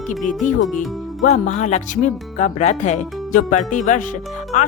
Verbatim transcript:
की वृद्धि होगी। वह महालक्ष्मी का व्रत है जो प्रतिवर्ष